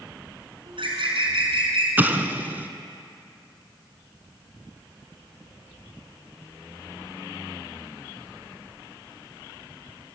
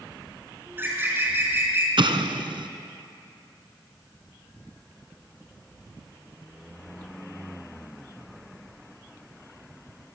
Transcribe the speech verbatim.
(no speech)